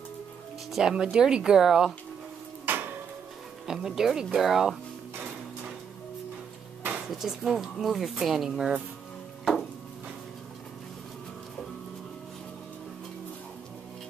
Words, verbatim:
I'm a dirty girl. I'm a dirty girl. So just move move your fanny, Murph.